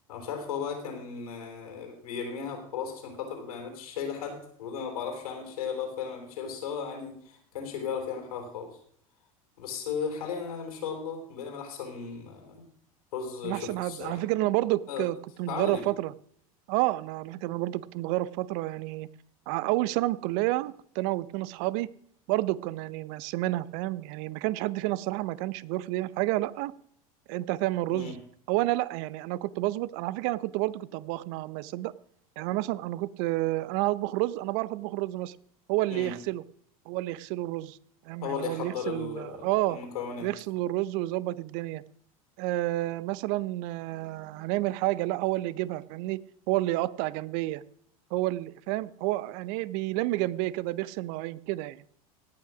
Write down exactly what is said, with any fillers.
انا مش عارف، هو بقى كان آه، بيرميها وخلاص عشان خاطر ما يعملش شاي لحد، وده ما بعرفش اعمل شاي ولا هو فعلا بيشيل السوا يعني. ما كانش بيعرف يعمل حاجه خالص. بس آه، حاليا يعني ما شاء الله بيعمل احسن آه، رز من احسن حد. على فكره شوفان. انا برضو ك- آه، كنت متغرب تعلم. فتره. اه انا على فكره انا برضو كنت متغرب فتره يعني. ع- اول سنه من الكليه كنت انا واتنين اصحابي، برضو كنا يعني مقسمينها فاهم يعني. ما كانش حد فينا الصراحه ما كانش بيرفض يعمل حاجه، لا انت هتعمل رز مم. او انا لا يعني. انا كنت بظبط. انا على فكره انا كنت برضو كنت طباخ نوعا ما تصدق. يعني انا مثلا انا كنت انا هطبخ رز، انا بعرف اطبخ الرز مثلا. هو اللي مم. يغسله، هو اللي يغسله الرز فاهم هو يعني. اللي هو اللي يحضر يغسل ال- اه المكونات. بيغسل الرز ويظبط الدنيا. آه مثلا آه هنعمل حاجه، لا هو اللي يجيبها فاهمني. هو اللي يقطع جنبيه، هو اللي فاهم. هو يعني ايه بيلم جنبيه كده، بيغسل مواعين كده يعني.